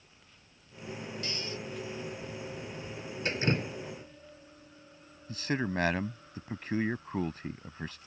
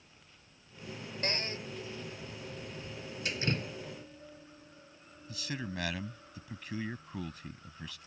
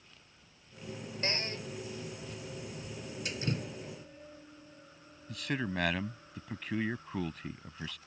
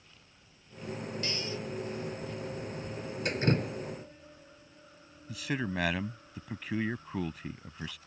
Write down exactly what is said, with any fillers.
Consider, madam, the peculiar cruelty of her